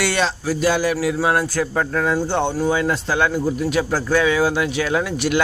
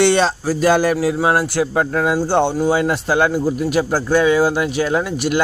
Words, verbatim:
విద్యాలయం నిర్మాణం చేపట్టడానికి అనువైన స్థలాన్ని గుర్తించే ప్రక్రియ వేగవంతం చేయాలని జిల్లా